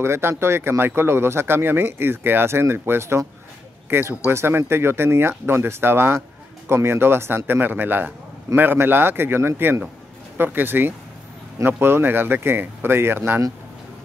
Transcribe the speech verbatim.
Logré tanto de que Michael logró sacarme a mí y quedarse en el puesto que supuestamente yo tenía, donde estaba comiendo bastante mermelada. Mermelada que yo no entiendo, porque sí, no puedo negar de que Freddy Hernán